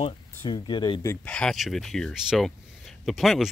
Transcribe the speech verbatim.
want to get a big patch of it here. So the plant was